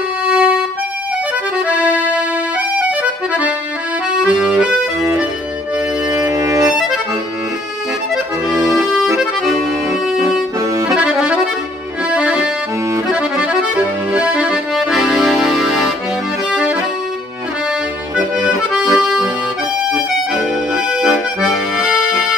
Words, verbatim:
(no speech)